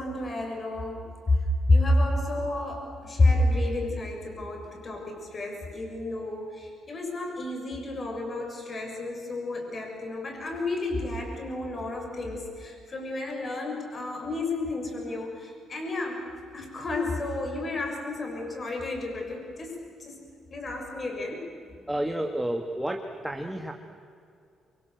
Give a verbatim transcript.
Where you know you have also shared great insights about the topic stress, even though it was not easy to talk about stress in so depth, you know. But I'm really glad to know a lot of things from you, and I learned uh, amazing things from you. And yeah, of course. So you were asking something. Sorry to interrupt you. Just, just please ask me again. Uh, you know, uh, what tiny ha-